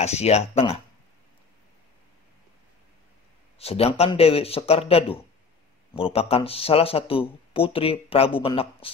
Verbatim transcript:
Asia Tengah. Sedangkan Dewi Sekardadu merupakan salah satu putri Prabu Menak